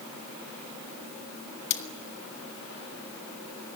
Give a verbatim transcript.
(no speech)